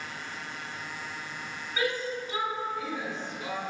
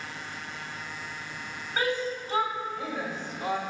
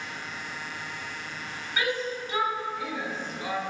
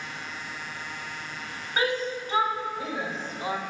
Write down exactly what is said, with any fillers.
Fish stuck in a scarf.